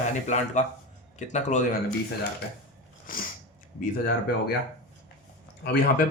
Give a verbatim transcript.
Money plant का कितना close है मैंने बीस हज़ार पे बीस हज़ार पे हो गया। अब यहाँ पे